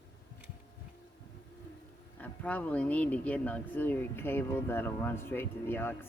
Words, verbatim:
I probably need to get an auxiliary cable that'll run straight to the aux